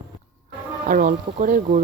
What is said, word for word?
আর অল্প করে গরু